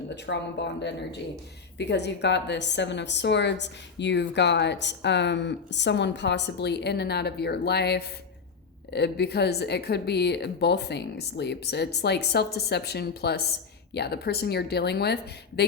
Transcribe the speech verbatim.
the trauma bond energy, because you've got this Seven of Swords, you've got um, someone possibly in and out of your life, because it could be both things, Leaps. It's like self-deception plus, yeah, the person you're dealing with, they